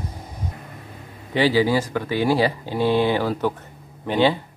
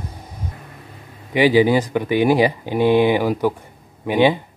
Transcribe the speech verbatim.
Oke, jadinya seperti ini ya. Ini untuk mainnya.